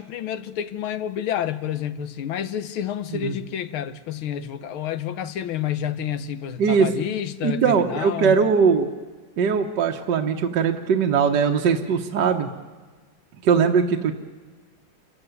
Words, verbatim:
primeiro tu tem que ir numa imobiliária, por exemplo, assim. Mas esse ramo seria uhum. de quê, cara? Tipo assim, advoca... ou advocacia mesmo, mas já tem, assim, por exemplo, trabalhista, então, criminal, eu quero... Eu, particularmente, eu quero ir pro criminal, né? Eu não sei se tu sabe, que eu lembro que tu